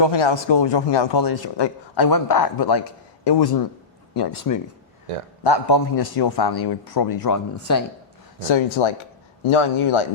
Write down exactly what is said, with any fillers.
dropping out of school, dropping out of college, like, I went back, but like it wasn't, you know, smooth. Yeah. That bumpiness to your family would probably drive them insane. Yeah. So to like knowing you like